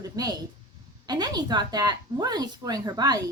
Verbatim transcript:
would have made. And then he thought that, more than exploring her body,